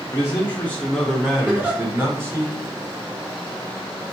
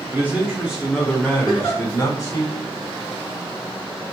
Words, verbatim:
But his interest in other matters did not seem